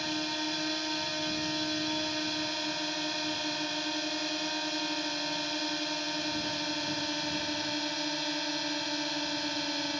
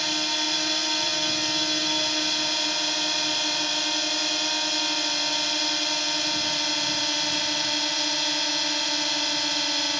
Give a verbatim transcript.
(no speech)